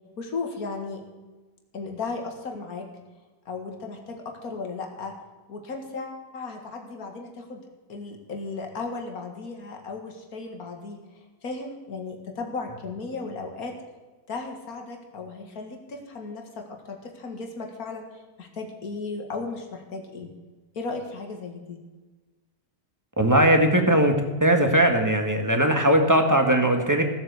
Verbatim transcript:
وشوف يعني إن ده هيأثّر معاك أو أنت محتاج أكتر والّا لأ، وكام ساعة هتعدّي بعدين هتاخد ال القهوة اللي بعديها أو الشاي اللي بعديه، فاهم؟ يعني تتبُّع الكمية والأوقات ده هيساعدك أو هيخلّيك تفهم نَفْسك أكتر، تفهم جسمك فعلًا محتاج إيه أو مش محتاج إيه. إيه رأيك في حاجة زي دي؟ والله هي دي فكرة ممتازة فعلًا يعني، لإن أنا حاولت أقطع زي ما قُلت لِك